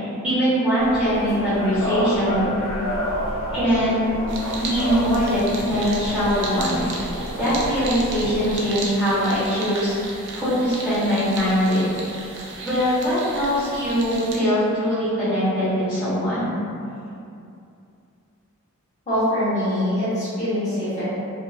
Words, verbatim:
Even one genuine conversation can mean more than many shallow ones. That realization changed how I choose who to spend my time with. Well, what helps you feel truly connected with someone? Well, for me, it's feeling safe